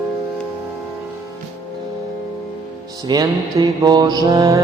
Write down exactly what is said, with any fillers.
Święty Boże,